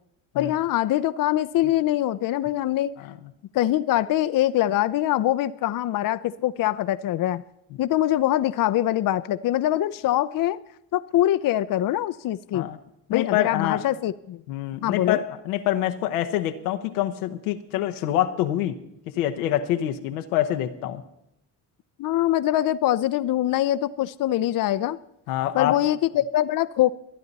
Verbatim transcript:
पर हम्म, यहाँ आधे तो काम इसीलिए नहीं होते ना भाई, हमने हाँ, कहीं कांटे एक लगा दिया, वो भी कहाँ मरा किसको क्या पता चल रहा है। ये तो मुझे बहुत दिखावे वाली बात लगती है। मतलब अगर शौक है तो आप पूरी केयर करो ना उस चीज की। हाँ। भाई नहीं अगर पर आप हाँ। भाषा सीख, हम्म, हाँ नहीं बोलो। पर नहीं पर मैं इसको ऐसे देखता हूँ कि कम से कि चलो शुरुआत तो हुई किसी अच्छ- एक अच्छी चीज की, मैं इसको ऐसे देखता हूँ। हाँ मतलब अगर पॉजिटिव ढूंढना ही है तो कुछ तो मिल ही जाएगा। हाँ पर वो ये आप। कि कई बार बड़ा खो